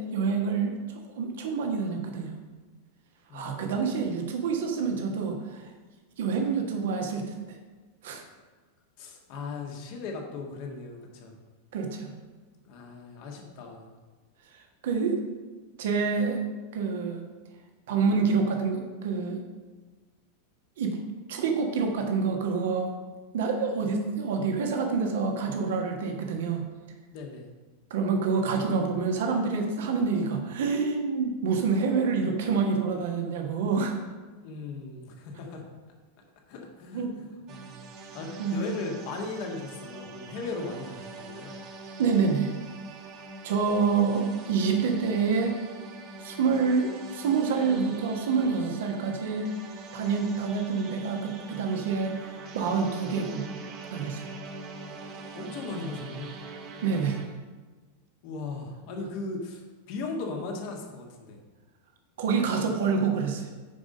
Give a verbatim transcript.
여행을 엄청 많이 다녔거든요. 아, 그 당시에 유튜브 있었으면 저도 여행 유튜브 했을 텐데. 아, 시대가 또 그랬네요. 그렇죠? 그렇죠. 아, 아쉽다. 그, 제, 그, 방문 기록 같은 거, 그, 입, 출입국 기록 같은 거, 그거, 나, 어디, 어디 회사 같은 데서 가져오라 할 때 있거든요. 네네. 그러면 그거 가져가 보면 사람들이 하는 얘기가, 무슨 해외를 이렇게 많이 돌아다녔냐고. 음. 아, 여행을 많이 다니셨어요? 해외로 많이 다니셨어요? 네네네. 저 이십 대 때에 스물, 스무 살부터 스물여섯 살까지 다녔, 다녔던 데가 그, 그 당시에 마흔두 개국 다녔어요. 엄청 많이 가셨네요. 네네. 우와, 아니 그 비용도 만만치 않았을 것 같은데. 거기 가서 벌고 그랬어요.